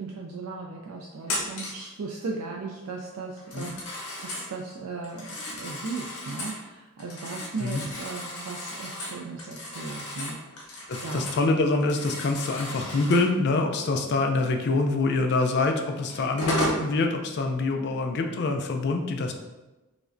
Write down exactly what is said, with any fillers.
Schon Solarweg aus Deutschland. Ich wusste gar nicht, dass das, äh, dass das äh, hilft. Ne? Also da hast du mir jetzt äh, was Schönes erzählt. Ne? Das, das Tolle daran ist, das kannst du einfach googeln, ne, ob es das da in der Region, wo ihr da seid, ob es da angeboten wird, ob es da einen Biobauer gibt oder einen Verbund, die das